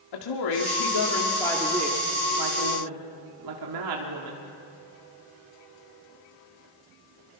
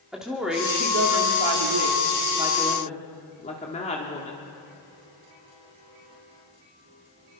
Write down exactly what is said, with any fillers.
A Tory, she governs by the wick, like a woman, like a mad woman.